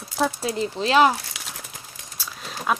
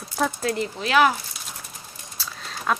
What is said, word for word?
부탁드리고요.